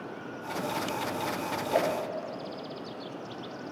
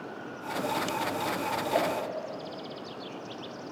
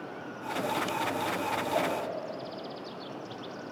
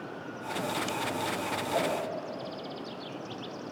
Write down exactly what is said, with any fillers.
(no speech)